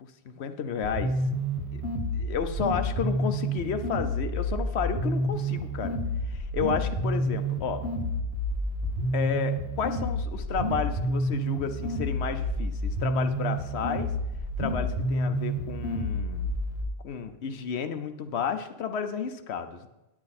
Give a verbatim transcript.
Por cinquenta mil reais, eu só acho que eu não conseguiria fazer, eu só não faria o que eu não consigo, cara. Eu acho que, por exemplo, ó, é, quais são os, os trabalhos que você julga assim serem mais difíceis? Trabalhos braçais, trabalhos que têm a ver com, com higiene muito baixa, trabalhos arriscados.